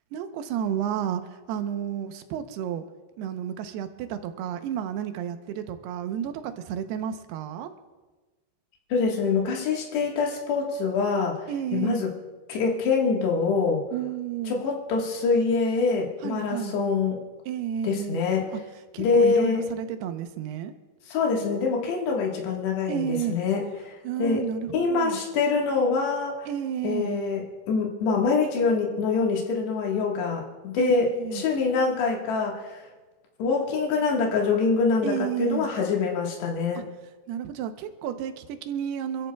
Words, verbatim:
直子さんは、あの、スポーツを、あの、昔やってたとか、今何かやってるとか、運動とかってされてますか？そうですね。昔していたスポーツは、ええまええず、け剣道、おちょこー、っと水泳、はいマラはい。ソええンですええええあ、ね。結構いろいろされで、てたんですね。そうですね。でも剣道が一番長えいんですえね。ええあーなるで、今ほど。してるのは、えええーうんまあ、毎日ようにのようにしてるのはヨガで、週ええに何回かウォーキングなんだかジョギングなんえだかっていうのはえ始めましたあ、ね。なるほど。じゃあ結構定期的に、あの、